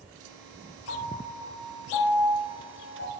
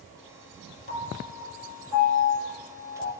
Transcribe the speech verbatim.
(no speech)